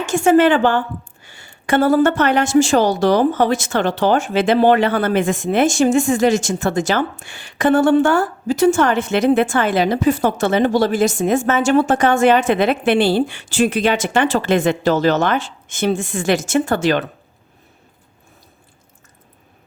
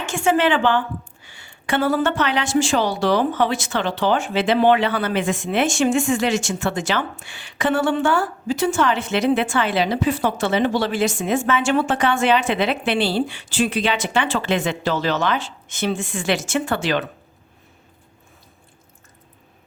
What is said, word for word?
Herkese merhaba. Kanalımda paylaşmış olduğum havuç tarator ve de mor lahana mezesini şimdi sizler için tadacağım. Kanalımda bütün tariflerin detaylarını, püf noktalarını bulabilirsiniz. Bence mutlaka ziyaret ederek deneyin. Çünkü gerçekten çok lezzetli oluyorlar. Şimdi sizler için tadıyorum.